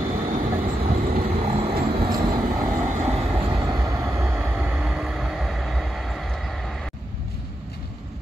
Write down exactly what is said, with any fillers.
(no speech)